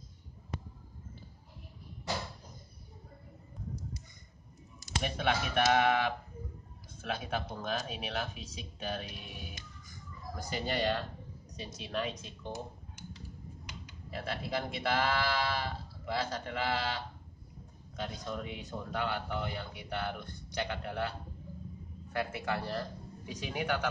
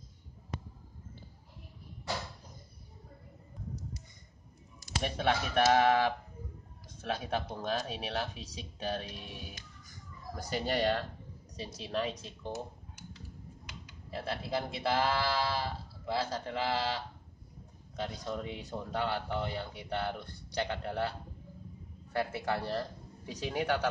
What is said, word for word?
Oke, setelah kita setelah kita bongkar, inilah fisik dari mesinnya ya, mesin Cina Ichiko. Ya tadi kan kita bahas adalah garis horizontal, atau yang kita harus cek adalah vertikalnya. Di sini tata